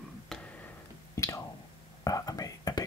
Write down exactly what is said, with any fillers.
you know, uh, a, a big